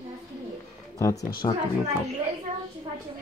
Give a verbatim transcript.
Tați așa că nu fac.